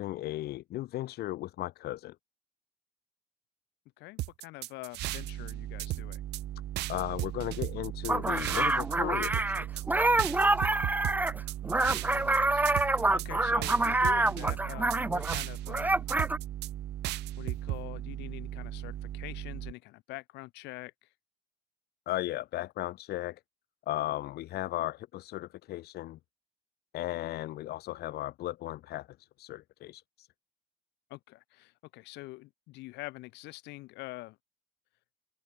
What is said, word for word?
A new venture with my cousin. Okay, what kind of uh, venture are you guys doing? Uh, we're going to get into the okay, so what kind of, what do you call, do you need any kind of certifications, any kind of background check? Uh, yeah, background check. Um, we have our HIPAA certification, and we also have our bloodborne pathogen certifications. Okay, okay, so do you have an existing uh,